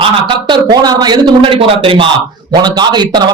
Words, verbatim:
ஆனா கர்த்தர் போனார்னா எதுக்கு முன்னாடி போறார் தெரியுமா? உனக்காக இத்தனை